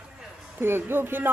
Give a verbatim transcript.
ถืออยู่พี่น้อง